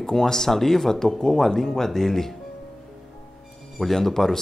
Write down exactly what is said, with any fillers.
Com a saliva tocou a língua dele. Olhando para o